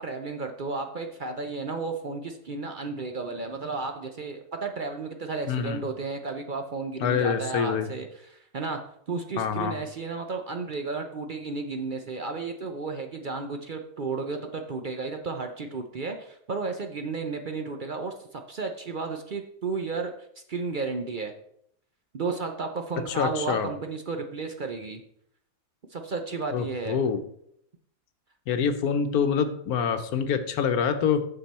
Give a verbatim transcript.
Travelling करते हो, आपका एक फायदा ये है ना, वो फोन की स्क्रीन ना अनब्रेकेबल है। मतलब आप जैसे पता है ट्रैवल में कितने सारे हम्म एक्सीडेंट हम्म, होते हैं, कभी कभार फोन गिर भी अरे जाता है सही हाथ वही। से, है ना। तो उसकी हाँ स्क्रीन हाँ। ऐसी है ना, मतलब अनब्रेकेबल, टूटेगी नहीं गिरने से। अब ये तो वो है कि जानबूझ के तोड़ोगे तब तो टूटेगा ही, तब तो हर चीज टूटती है। पर वो ऐसे गिरने गिरने पे नहीं टूटेगा। और सबसे अच्छी बात उसकी टू ईयर स्क्रीन गारंटी है। दो साल तक आपका फोन अच्छा खराब हुआ अच्छा। कंपनी इसको रिप्लेस करेगी। सबसे अच्छी बात ये है। ओहो, यार ये फोन तो मतलब आ, सुन के अच्छा लग रहा है तो